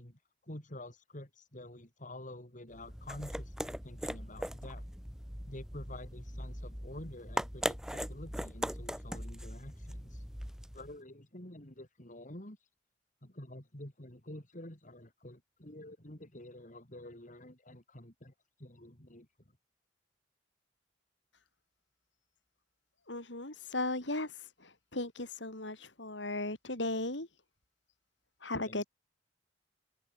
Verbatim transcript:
cultural scripts that we follow without consciously thinking about them. They provide a sense of order and predictability in social interactions. Variation in these norms across different cultures are a clear indicator of their learned and contextual nature. Mm-hmm. So, yes, thank you so much for today. Have a Thank good